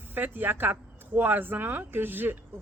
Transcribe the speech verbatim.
fait il y a trois ans que j'ai